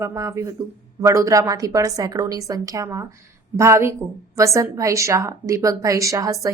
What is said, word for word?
આવ્યું હતું। વડોદરામાંથી પણ સેંકડોની સંખ્યામાં ભાવિકો વસંતભાઈ શાહ, દીપકભાઈ શાહ સહિત